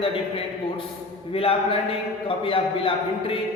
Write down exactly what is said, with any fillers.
the different codes. We will have learning copy of bill of entry,